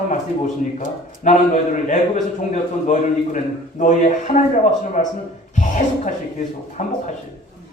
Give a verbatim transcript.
말씀이 무엇입니까? 나는 너희들을 애굽에서 종되었던 너희를 이끌어낸 너희의 하나님이라고 하시는 말씀을 계속하시 계속 반복하시